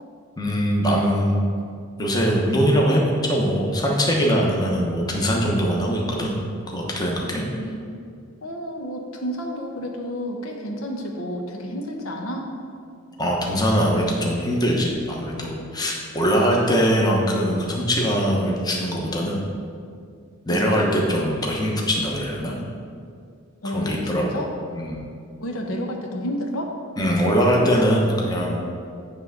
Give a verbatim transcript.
음, 나는 요새 운동이라고 해봤자 뭐 산책이나 아니면은 뭐 등산 정도만 하고 있거든. 그거 어떻게 생각해? 어, 뭐 등산도 그래도 꽤 괜찮지 뭐 되게 힘들지 않아? 아, 등산은 아무래도 좀 힘들지. 아무래도 올라갈 때만큼 그 성취감을 주는 것보다는 내려갈 때 좀 더 힘이 붙인다 그래야 되나? 그런 게 어, 있더라고. 그래서 음, 오히려 내려갈 때 더 힘들어? 음, 올라갈 때는 그냥